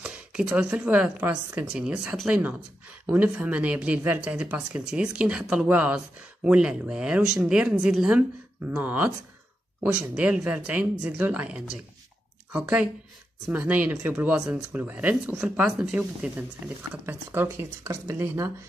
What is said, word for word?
كي تعود في الفيرب باست كونتينيوس حط لي نوت ونفهم انايا بلي الفيرب تاع دي باست كونتينيوس كي نحط الواز ولا الوير واش ندير نزيد لهم نوت واش ندير الفيرب تاعي نزيد له الاي ان جي اوكي تسمى هنايا نمشيو بالوازنت والوارنت وفي الباست نمشيو بالديدنت هذه فقط باش تفكروا كي تفكرت بلي هنا